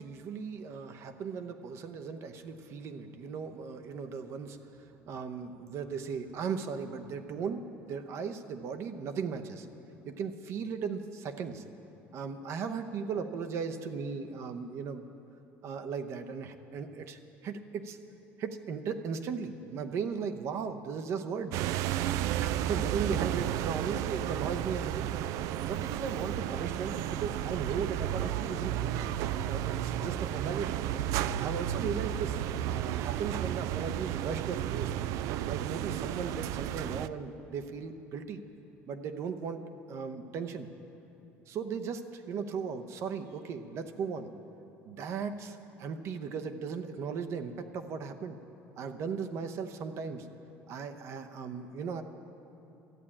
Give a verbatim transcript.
usually uh, happen when the person isn't actually feeling it. You know, uh, you know the ones um, where they say, "I'm sorry," but their tone, their eyes, their body, nothing matches. You can feel it in seconds. Um, I have had people apologize to me, um, you know, uh, like that, and and it hit it's hits instantly. My brain is like, "Wow, this is just words." So going behind it, now honestly, it annoys me a little. Not because I want to punish them, because I know that apology isn't uh, it's just a formality. I've also realized this uh, happens when the authority is rushed or forced. Like maybe someone did something wrong and they feel guilty, but they don't want um, tension. So they just, you know, throw out, "Sorry, okay, let's move on." That's empty because it doesn't acknowledge the impact of what happened. I've done this myself sometimes. I, I um, you know,